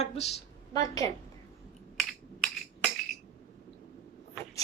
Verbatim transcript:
Bakmış. Bakın.